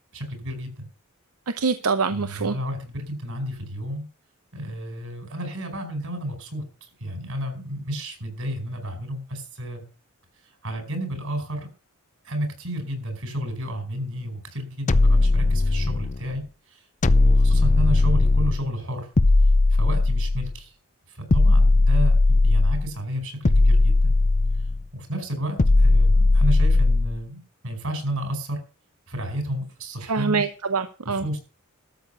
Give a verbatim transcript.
بشكل كبير جدًا. أكيد طبعًا، يعني مفهوم. بيضيّع وقت كبير جدًا عندي في اليوم. آآ أنا الحقيقة باعمل ده وأنا مبسوط، يعني أنا مش متضايق إن أنا باعمله، بس على الجانب الآخر أنا كتير جدًا في شغل بيُقع منّي، وكتير جدًا بابقى مش مركّز في الشغل بتاعي، وخصوصًا إن أنا شغلي كلّه شغل حُر، فوقتي مش ملكي، فطبعًا ده بينعكس عليَّ بشكل كبير جدًا. وفي نفس الوقت آآ أنا شايف إن ما ينفعش إن أنا أقصّر في رعايتهم الصحية فاهماك طبعًا، آه. خصوصًا.